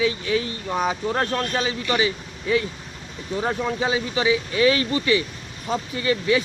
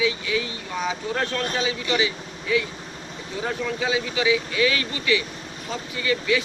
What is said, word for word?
এই এই চৌরাশি অঞ্চলের ভিতরে এই চৌরাশি অঞ্চলের ভিতরে এই বুথে সবথেকে বেশি